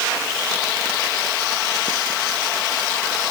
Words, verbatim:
(no speech)